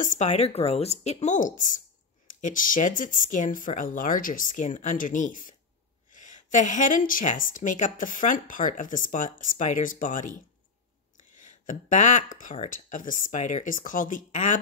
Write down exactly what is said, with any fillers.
the spider grows, it molts. It sheds its skin for a larger skin underneath. The head and chest make up the front part of the sp- spider's body. The back part of the spider is called the abdomen.